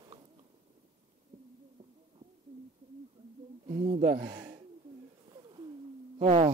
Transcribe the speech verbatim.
Ну да. А.